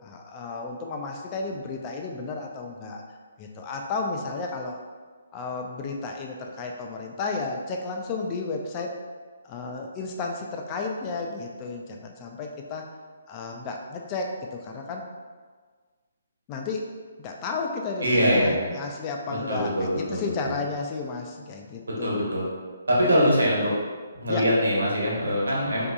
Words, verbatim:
Eee, untuk memastikan ini berita ini benar atau enggak, gitu. Atau misalnya kalau, eee, berita ini terkait pemerintah, ya cek langsung di website, eee, instansi terkaitnya gitu. Jangan sampai kita, eee, nggak ngecek gitu, karena kan nanti nggak tahu kita ini Iya beritanya iya. ini asli apa Betul enggak, betul kayak gitu betul sih betul. caranya sih Mas, kayak Betul gitu. betul. Tapi kalau misalnya untuk Ya. ngelihat nih Mas ya, eee, kan mem